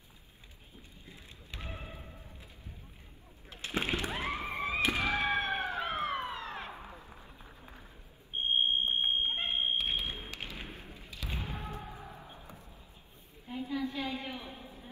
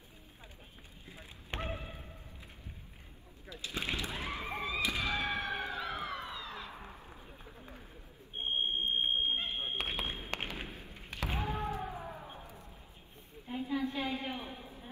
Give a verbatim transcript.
第三試合場